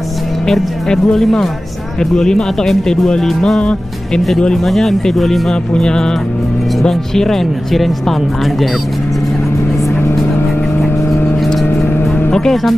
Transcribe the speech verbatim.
R dua puluh lima R dua puluh lima atau M T dua puluh lima. M T dua puluh lima nya M T dua puluh lima punya Bang Shiren, Shiren Stan anjay. Oke, sampai